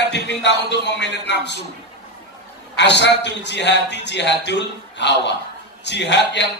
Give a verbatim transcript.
diminta untuk memanage nafsu. Asadul jihadi jihadul hawa. Jihad yang